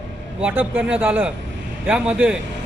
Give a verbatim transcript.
वाटप करण्यात आलं. यामध्ये